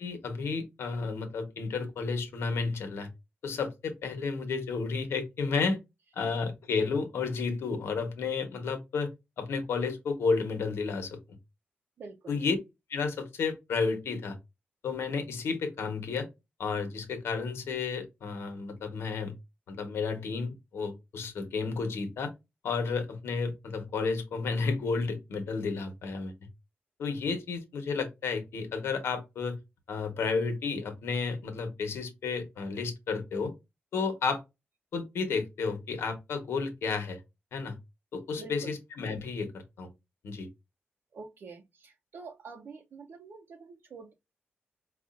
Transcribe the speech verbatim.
कि अभी अ, मतलब इंटर कॉलेज टूर्नामेंट चल रहा है, तो सबसे पहले मुझे ज़रूरी है कि मैं अ, खेलूँ और जीतूँ और अपने मतलब अपने कॉलेज को गोल्ड मेडल दिला सकूँ। तो बिल्कुल। ये मेरा सबसे प्रायोरिटी था। तो मैंने इसी पे काम किया और जिसके कारण से अ, मतलब मैं मतलब मेरा टीम वो उस गेम को जीता और अपने मतलब कॉलेज को मैंने गोल्ड मेडल दिला पाया मैंने। तो ये चीज़ मुझे लगता है कि अगर आप अ, प्रायोरिटी अपने मतलब बेसिस पे अ, लिस्ट करते हो, तो आप खुद भी देखते हो कि आपका गोल क्या है, है ना? तो उस बिल्कुल। बेसिस पे मैं भी ये करता हूँ। जी। ओके। तो अभी मतलब ना जब हम छोटे